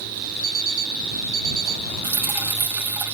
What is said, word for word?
(no speech)